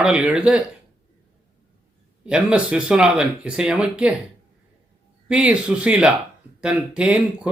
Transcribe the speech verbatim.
பாடல் எழுத M S Viswanathan இசையமைக்க பி சுசீலா தன் தேன்